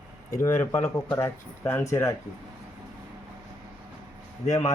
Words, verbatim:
ఇరవై రూపాయలకు ఒక రాఖీ, ఫ్యాన్సీ రాఖీ. ఇదే మా